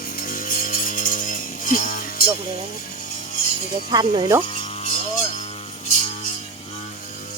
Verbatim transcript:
ลงเลยแล้วมันจะชันหน่อยเนาะ